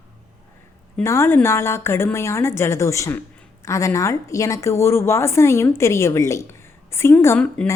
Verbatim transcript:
நாலு நாளாக கடுமையான ஜலதோஷம். அதனால் எனக்கு ஒரு வாசனையும் தெரியவில்லை. சிங்கம்